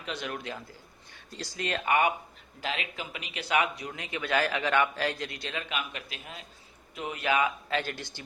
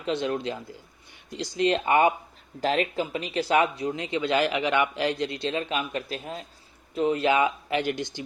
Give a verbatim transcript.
का ज़रूर ध्यान दें। तो इसलिए आप डायरेक्ट कंपनी के साथ जुड़ने के बजाय अगर आप एज ए रिटेलर काम करते हैं तो या एज ए डिस्ट्रीब्यूटर